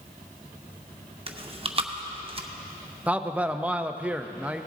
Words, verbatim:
Top about a mile up here, night.